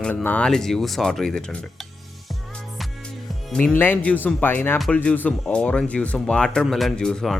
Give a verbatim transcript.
ഞങ്ങൾ നാല് juice order ചെയ്തിട്ടുണ്ട്. മിൻലൈം ജ്യൂസും പൈനാപ്പിൾ ജ്യൂസും ഓറഞ്ച് ജ്യൂസും വാട്ടർ മെലൺ ജ്യൂസുമാണ്